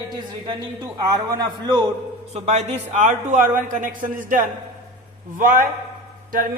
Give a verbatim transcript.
it is returning to R one of load. So by this R two R one connection is done. Y terminal